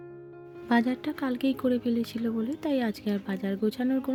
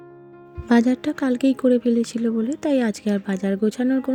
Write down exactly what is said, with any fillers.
বাজারটা কালকেই করে ফেলেছিল বলে তাই আজকে আর বাজার গোছানোর